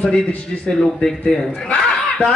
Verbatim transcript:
दृष्टि से लोग देखते हैं।